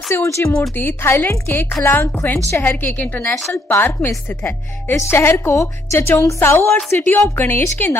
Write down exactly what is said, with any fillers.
सबसे ऊंची मूर्ति थाईलैंड के खलांग ख्वेन शहर के एक इंटरनेशनल पार्क में स्थित है। इस शहर को चचोंगसाओ और सिटी ऑफ गणेश के